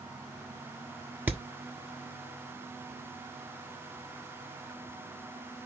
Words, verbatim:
(no speech)